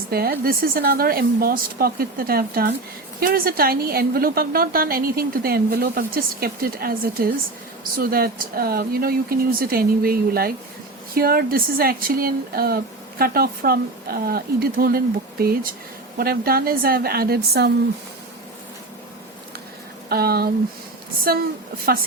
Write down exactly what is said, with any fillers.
there. This is another embossed pocket that I have done. Here is a tiny envelope. I've not done anything to the envelope. I've just kept it as it is so that uh, you know, you can use it any way you like. Here, this is actually an uh, cut off from uh, Edith Holden book page. What I've done is I've added some um, some fussy